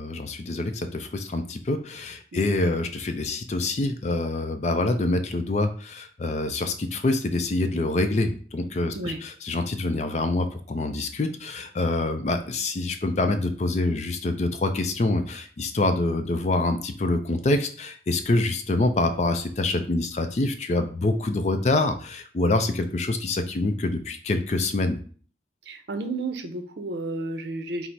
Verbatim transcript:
J'en suis désolé que ça te frustre un petit peu et heu, je te félicite aussi, heu, bah, voilà, de mettre le doigt, heu, sur ce qui te frustre et d'essayer de le régler. Donc heu, c'est Ouais. c'est gentil de venir vers moi pour qu'on en discute. Heu, bah, si je peux me permettre de te poser juste deux trois questions, histoire de de voir un petit peu le contexte. Est-ce que justement par rapport à ces tâches administratives, tu as beaucoup de retard ou alors c'est quelque chose qui s'accumule que depuis quelques semaines? Ah non, non, j'ai beaucoup, heu, j'ai j'ai